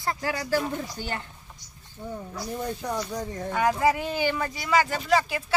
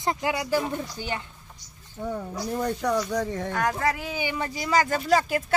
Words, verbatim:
जरा दम भरतो या आजारी म्हणजे माझं ब्लॉकेज